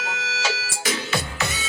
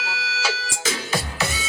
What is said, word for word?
(no speech)